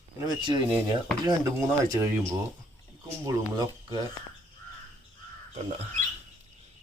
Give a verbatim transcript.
ഇങ്ങനെ വെച്ച് കഴിഞ്ഞ് കഴിഞ്ഞാൽ ഒരു രണ്ട് മൂന്നാഴ്ച കഴിയുമ്പോൾ കുമ്പിളുമ്പളൊക്കെ കണ്ട